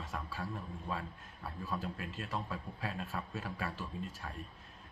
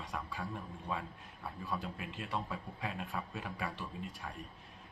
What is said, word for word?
สามครั้งในหนึ่งวันมีความจำเป็นที่จะต้องไปพบแพทย์นะครับเพื่อทำการตรวจวินิจฉัย